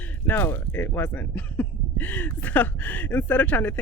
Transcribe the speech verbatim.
No, it wasn't. So instead of trying to think